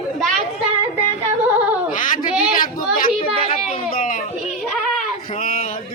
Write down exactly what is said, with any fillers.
Doctor দেখাবো।